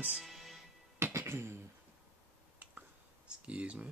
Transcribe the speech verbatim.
Excuse me.